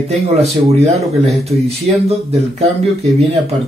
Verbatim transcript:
Tengo la seguridad, lo que les estoy diciendo, del cambio que viene a partir